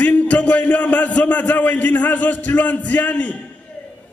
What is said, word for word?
Zintongo iliyo ambazo maza wengine hazo stilo nziani.